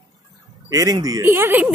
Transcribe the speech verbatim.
Earring दी है। Earring